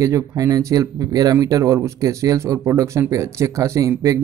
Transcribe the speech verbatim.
के जो financial parameter और उसके सेल्स और प्रोडक्शन पे अच्छे खासे इम्पैक्ट